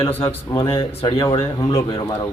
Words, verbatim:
મને સળિયા વડે હુમલો કર્યો મારા